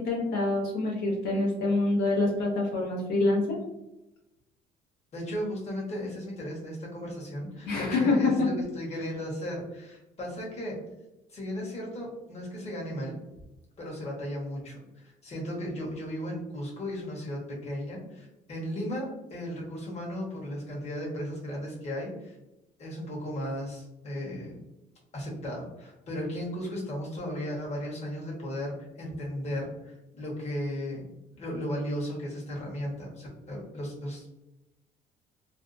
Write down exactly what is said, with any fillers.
¿Intentado sumergirte en este mundo de las plataformas freelancer? De hecho, justamente ese es mi interés de esta conversación, porque es lo que estoy queriendo hacer. Pasa que, si bien es cierto, no es que se gane mal, pero se batalla mucho. Siento que yo, yo vivo en Cusco y es una ciudad pequeña. En Lima, el recurso humano, por la cantidad de empresas grandes que hay, es un poco más eh, aceptado. Pero aquí en Cusco estamos todavía a varios años de poder entender lo que, lo, lo valioso que es esta herramienta. O sea, eh, los, los